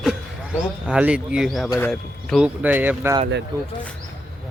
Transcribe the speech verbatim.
હાલી જ ગયું છે આ બધા ધૂપ ને એમ ના હાલે ધૂપ